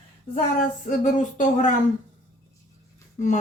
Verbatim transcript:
Зараз беру сто грам